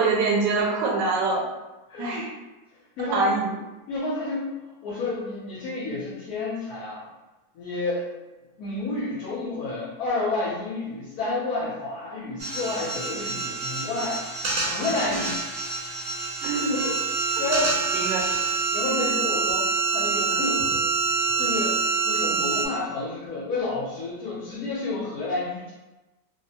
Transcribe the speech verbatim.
有点觉得困难了。唉，对吧？你差异。你要这就我说你你这个也是天才啊！你母语中文，二外英语，三外法语，四外德语，五外荷兰语。然后行了。然后他就跟我说，他那个课就是那种文化常识课，那老师就直接是用荷兰语。